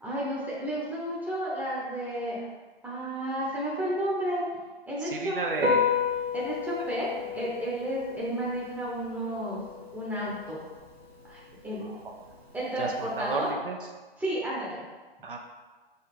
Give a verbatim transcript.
Ay, no sé, me gustan mucho las de... Ah, se me fue el nombre. Es de, Sí vi cho- la de... es de chofer. Él, él, es, él maneja unos, un auto. El, el transportador. Transportador, dices. Sí, ándale. Ajá.